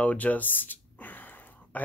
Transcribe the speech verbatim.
Oh, just